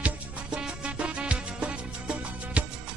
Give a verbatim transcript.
(no speech)